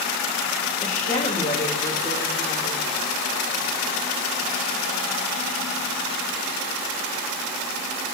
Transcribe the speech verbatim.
Scendere questo